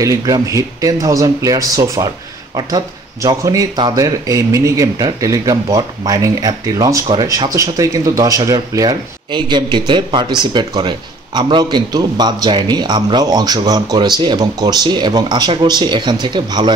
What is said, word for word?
Telegram hit ten thousand players সোফার, অর্থাৎ যখনই তাদের এই মিনি গেমটা টেলিগ্রাম বট মাইনিং অ্যাপটি লঞ্চ করে সাথে সাথেই কিন্তু দশ হাজার প্লেয়ার এই গেমটিতে পার্টিসিপেট করে। আমরাও কিন্তু বাদ যায়নি, আমরাও অংশগ্রহণ করেছি এবং করছি এবং আশা করছি এখান থেকে ভালো